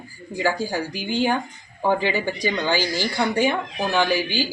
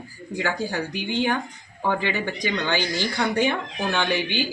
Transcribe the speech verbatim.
ਜਿਹੜਾ ਕਿ ਹੈਲਦੀ ਵੀ ਆ, ਔਰ ਜਿਹੜੇ ਬੱਚੇ ਮਲਾਈ ਨਹੀਂ ਖਾਂਦੇ ਆ ਉਹਨਾਂ ਲਈ ਵੀ